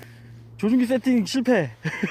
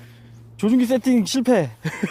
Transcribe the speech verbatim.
조준기 세팅 실패.